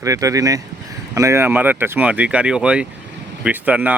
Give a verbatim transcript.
સેક્રેટરીને અને અમારા ટચમાં અધિકારીઓ હોય, વિસ્તારના